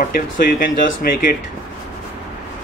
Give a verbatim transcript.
So you can just make it